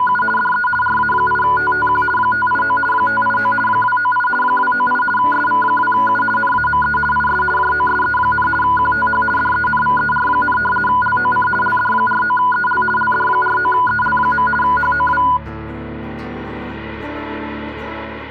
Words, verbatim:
(no speech)